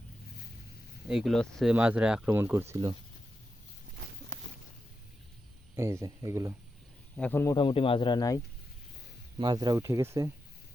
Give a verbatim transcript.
এইগুলো হচ্ছে মাঝরা আক্রমণ করছিল, এই যে এগুলো। এখন মোটামুটি মাজরা নাই, মাজরা উঠে গেছে।